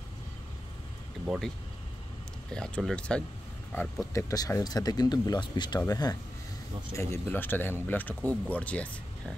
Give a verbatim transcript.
Body, এই আঁচলের size, আর প্রত্যেকটা শাড়ির সাথে কিন্তু ব্লাউজ পিসটা হবে। হ্যাঁ, এই যে ব্লাউজটা দেখেন, ব্লাউজটা খুব গর্জিয়াস। হ্যাঁ,